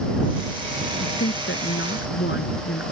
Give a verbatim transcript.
I think that not one in